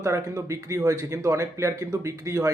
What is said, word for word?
তারা কিন্তু বিক্রি হয়েছে, কিন্তু অনেক প্লেয়ার কিন্তু বিক্রি হয়।